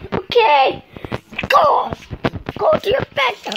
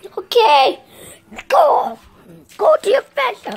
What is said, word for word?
Okay, go, go to your bed.